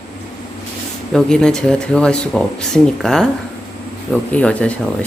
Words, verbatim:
여기는 제가 들어갈 수가 없으니까 여기 여자 샤워실.